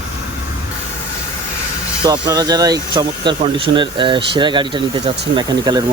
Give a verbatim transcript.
তো আপনারা যারা এই চমৎকার কন্ডিশনের সেরা গাড়িটা নিতে চাচ্ছেন মেকানিক্যালের